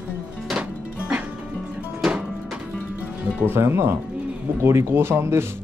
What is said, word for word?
猫さんやな。僕お利口さんです。